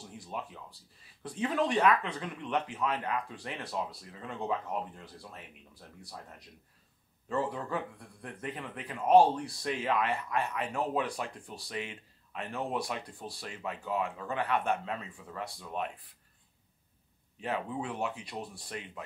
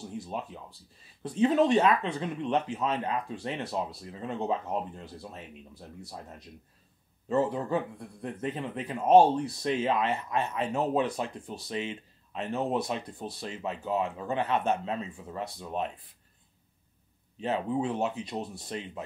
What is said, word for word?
and he's lucky, obviously. Because even though the actors are going to be left behind after Zanus, obviously, they're going to go back to Hollywood and say, "Oh, hey, meet them, send me side tension." They're they're good. They can they can all at least say, "Yeah, I I I know what it's like to feel saved. I know what it's like to feel saved by God." They're going to have that memory for the rest of their life. Yeah, we were the lucky chosen, saved by